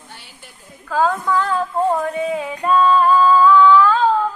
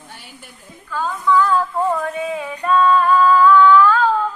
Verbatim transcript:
ক্ষমা করে দাও।